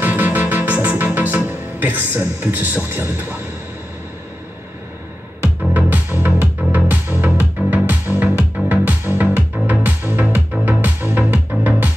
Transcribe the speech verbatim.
Ça, c'est impossible. Personne ne peut se sortir de toi.